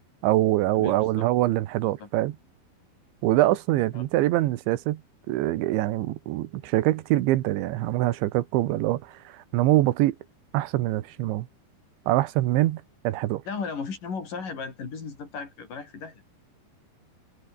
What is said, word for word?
او او او اللي بالظبط. هو الانحدار، فاهم. وده اصلا يعني دي تقريبا سياسه، آه، يعني شركات كتير جدا يعني عملها شركات كبرى، اللي هو نمو بطيء احسن من مفيش نمو، او احسن من انحدار. لا هو لو مفيش نمو بصراحه يبقى انت البيزنس ده بتاعك رايح في داهيه.